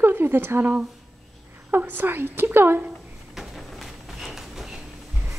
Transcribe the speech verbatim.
Go through the tunnel. Oh, sorry. Keep going.